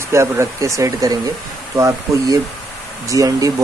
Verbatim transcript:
इस पर आप रख के सेट करेंगे तो आपको ये जी एन डी